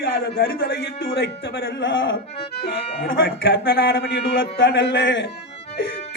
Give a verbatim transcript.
தருதலை என்று உரைத்தவர் எல்லாம் இந்த கண்ணனானவன் என்று உரைத்தான் அல்ல